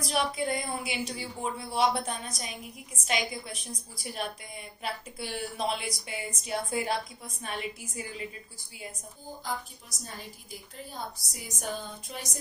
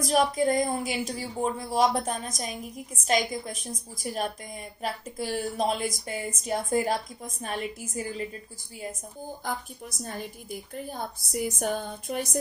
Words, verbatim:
जो आपके रहे होंगे इंटरव्यू बोर्ड में, वो आप बताना चाहेंगे कि किस टाइप के क्वेश्चंस पूछे जाते हैं, प्रैक्टिकल, नॉलेज बेस्ड, या फिर आपकी पर्सनालिटी से रिलेटेड कुछ भी ऐसा? तो आपकी पर्सनालिटी देखकर या आपसे चॉइस